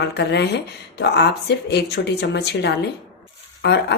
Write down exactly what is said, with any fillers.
कर रहे हैं तो आप सिर्फ एक छोटी चम्मच ही डालें। और अब